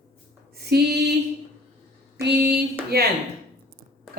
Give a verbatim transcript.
C P N